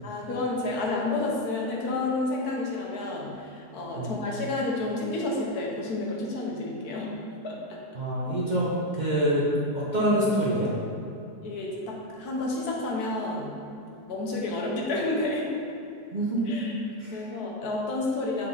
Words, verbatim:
아 그거는 제가 아직 안 보셨으면은 그런 생각이시라면 어 정말 시간이 좀 생기셨을 때 보시는 걸 추천을 드릴게요. 아 이 좀 그 어떤 스토리인데요? 이게 이제 딱 한 번 시작하면 멈추기가 어렵기 때문에 그래서 어떤 스토리냐면